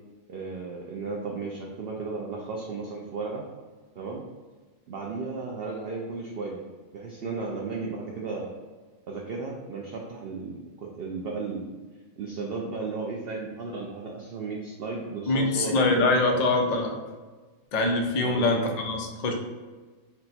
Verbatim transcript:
آه، ان انا طب ماشي هكتبها كده الخصهم مثلا في ورقه. تمام. بعديها هراجع عليها كل شويه، بحيث ان انا لما اجي بعد كده اذاكرها مش هفتح ال... ال- بقى ال... الاستعداد بقى اللي هو ايه، تلاقي المحاضره اللي بعدها اساسا مية سلايد نصها مية صور سلايد، وبتاع. ايوه، تقعد تقلب فيهم. لا انت اه خلاص تخش.